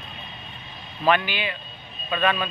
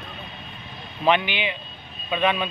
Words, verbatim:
माननीय प्रधानमंत्री